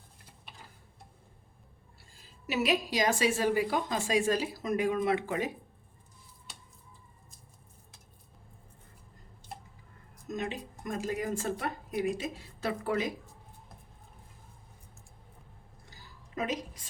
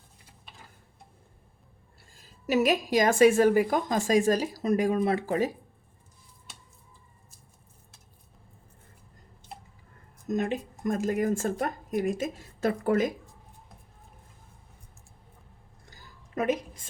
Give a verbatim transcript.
ನಿಮಗೆ ಯಾವ ಸೈಜಲ್ಲಿ ಬೇಕೋ ಆ ಸೈಜಲ್ಲಿ ಉಂಡೆಗಳು ಮಾಡ್ಕೊಳ್ಳಿ. ನೋಡಿ, ಮೊದಲಿಗೆ ಒಂದು ಸ್ವಲ್ಪ ಈ ರೀತಿ ತೊಟ್ಕೊಳ್ಳಿ. ನೋಡಿ,